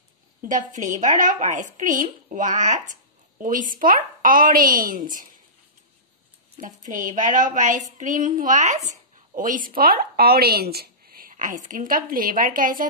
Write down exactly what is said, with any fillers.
The flavor of ice cream was whisper orange. The flavor of ice cream was whisper orange. Ice cream का flavour कैसा